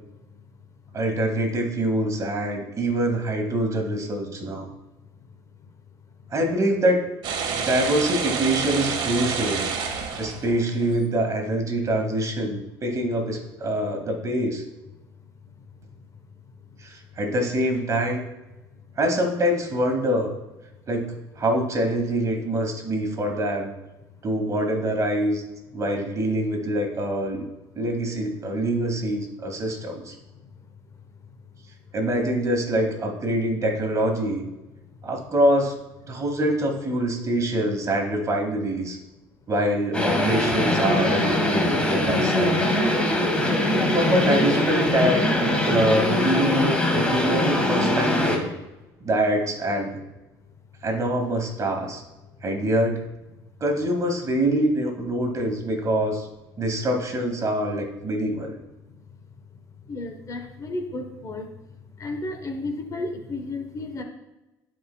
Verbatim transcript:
alternative fuels, and even hydrogen research now. I believe that diversification is crucial, especially with the energy transition picking up uh, the pace. At the same time, I sometimes wonder like how challenging it must be for them to modernize while dealing with like uh, legacy uh, legacy uh, systems. Imagine just like upgrading technology across thousands of fuel stations and refineries while operations are regulated by site. But additional that uh, we we put in perspective, that's an enormous task, and yet consumers rarely no- notice because disruptions are like minimal. Yes, that's very good point. And the invisible efficiencies